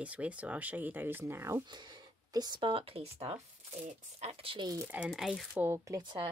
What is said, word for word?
this with, so I'll show you those now. This sparkly stuff, it's actually an A four glitter